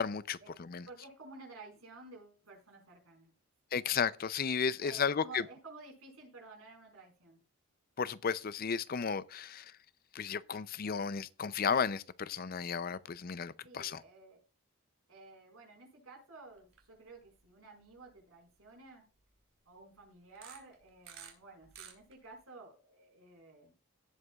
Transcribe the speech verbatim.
mucho, por lo Porque menos. es como una traición de personas cercanas. Exacto, sí, es es Es algo como que, es como difícil perdonar una traición. por supuesto, sí, es como, pues, yo confío en es confiaba en esta persona y ahora, pues, mira lo que Sí, pasó. eh, eh, bueno, en ese caso, yo creo que si un amigo te traiciona o un familiar, eh, bueno, sí, en ese caso, eh,